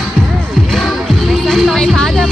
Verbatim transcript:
My father